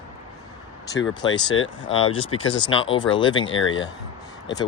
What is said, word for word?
to replace it, uh, just because it's not over a living area. If it